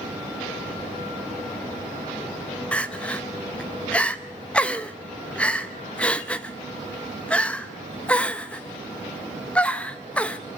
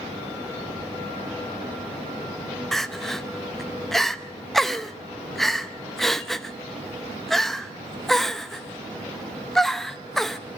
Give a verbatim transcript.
(no speech)